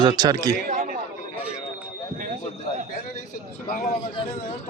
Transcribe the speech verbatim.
যাচ্ছে আর কি।